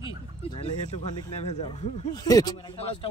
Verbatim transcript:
নালে এত খানিক নেমে যাও